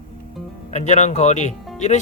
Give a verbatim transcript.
안전한 거리. 이런